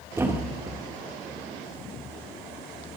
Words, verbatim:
(no speech)